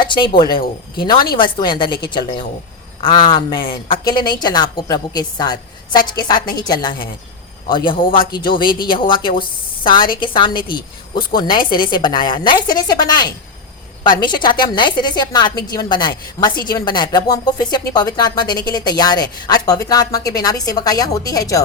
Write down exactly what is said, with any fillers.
सच नहीं बोल रहे हो, घिनौनी वस्तुएं अंदर लेके चल रहे हो। आमीन। अकेले नहीं चलना आपको, प्रभु के साथ, सच के साथ नहीं चलना है। और यहोवा की जो वेदी यहोवा के उस सारे के सामने थी, उसको नए सिरे से बनाया। नए सिरे से बनाए। परमेश्वर चाहते हैं हम नए सिरे से अपना आत्मिक जीवन बनाएं, मसीह जीवन बनाएं। प्रभु हमको फिर से अपनी पवित्र आत्मा देने के लिए तैयार है। आज पवित्र आत्मा के बिना भी सेवकाइयाँ होती है।